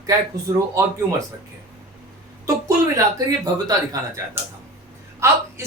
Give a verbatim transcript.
कै खुसरो और क्यों मर्स रखे। तो कुल मिलाकर ये भव्यता दिखाना चाहता था। अब